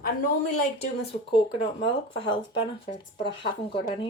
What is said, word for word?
I normally like doing this with coconut milk for health benefits, but I haven't got any.